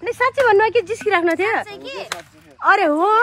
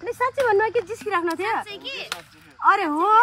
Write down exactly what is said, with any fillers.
नि साँच्चै भन्नु कि जिस्किराख्नु थियो? अरे हो